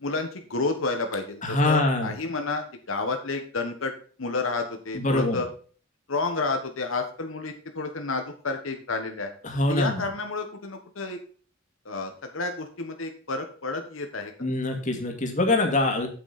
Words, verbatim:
मुलांची ग्रोथ व्हायला पाहिजे. जसं हां, काही म्हणा, ते गावातले एक दणकट मुलं राहत होते, बरोबर. थोडंसं स्ट्रॉंग राहत होते. आजकाल मुलं इतके थोडेसे नाजूक सारखे एक झालेले आहे. हो तर ना. या कारणामुळे कुठे ना कुठे एक अ, सगळ्या गोष्टीमध्ये एक फरक पडत येत आहे का? नक्कीच, नक्कीच. बघा ना, गा